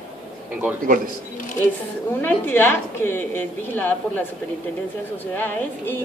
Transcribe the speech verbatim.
En Cortes. Es una entidad que es vigilada por la Superintendencia de Sociedades y